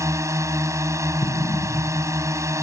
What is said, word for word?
(no speech)